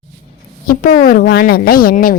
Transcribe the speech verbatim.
இப்போ ஒரு வானல்ல எண்ணெய்